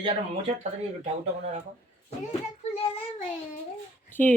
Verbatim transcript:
যারা মোছো তাড়াতাড়ি ঠাকুরটা মনে রাখো।